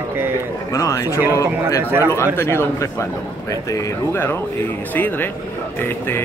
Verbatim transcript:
Que bueno, han hecho el pueblo, han tenido un respaldo. Este, Lúgaro y Sidre, este